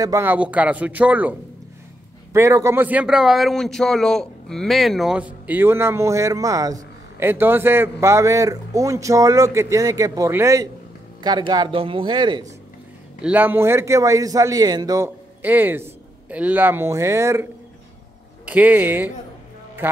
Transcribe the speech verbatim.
van a buscar a su cholo. Pero como siempre va a haber un cholo menos y una mujer más, entonces va a haber un cholo que tiene que por ley cargar dos mujeres. La mujer que va a ir saliendo es la mujer que